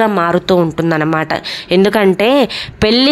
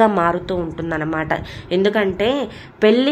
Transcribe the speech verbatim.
మారుతూ ఉంటుందన్నమాట. ఎందుకంటే పెళ్ళి